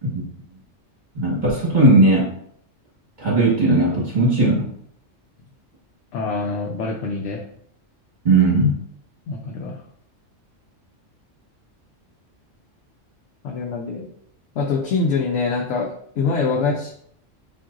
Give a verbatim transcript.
うん。やっぱ外にね、食べるっていうのがやっぱ気持ちいいよな。あー、あの、バルコニーで。うん。わかるわ。あれなんで。あと、近所にね、なんか、うまい和菓子